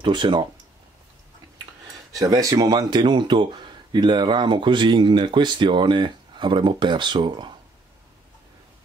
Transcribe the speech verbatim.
Se no, se avessimo mantenuto il ramo così in questione avremmo perso